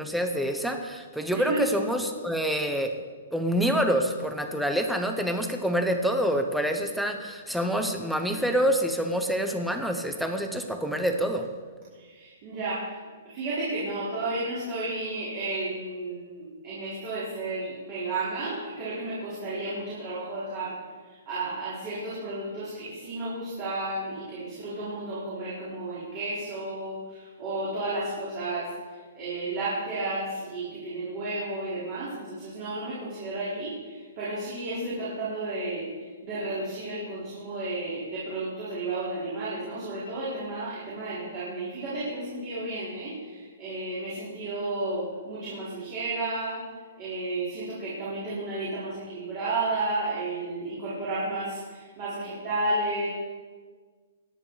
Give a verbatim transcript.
no seas de esa, pues yo creo que somos eh, omnívoros por naturaleza, ¿no? Tenemos que comer de todo, para eso está, somos mamíferos y somos seres humanos, estamos hechos para comer de todo. Ya, fíjate que no, todavía no estoy en, en esto de ser vegana, creo que me costaría mucho trabajo dejar a, a ciertos productos que sí me gustan y que disfruto un montón comer, como el queso o todas las cosas Eh, lácteas y que tienen huevo y demás, entonces no, no me considero allí, pero sí estoy tratando de, de reducir el consumo de, de productos derivados de animales, ¿no? Sobre todo el tema, el tema de la carne. Y fíjate que me he sentido bien, ¿eh? Eh, me he sentido mucho más ligera, eh, siento que también tengo una dieta más equilibrada, el incorporar más, más vegetales,